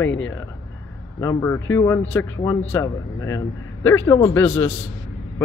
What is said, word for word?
Pennsylvania, number two one six one seven, and they're still in business.